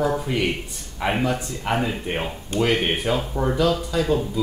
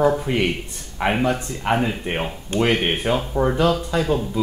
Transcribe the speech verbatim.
appropriate, 알맞지 않을 때요. 뭐에 대해서요? For the type of book.